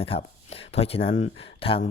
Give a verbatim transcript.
นะครับเพราะฉะนั้นทาง